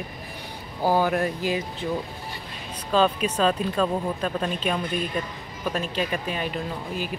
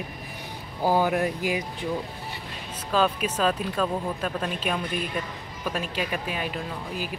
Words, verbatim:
और ये जो स्कार्फ के साथ इनका वो होता है, पता नहीं क्या, मुझे ये पता नहीं क्या कहते हैं, आई डोंट नो। ये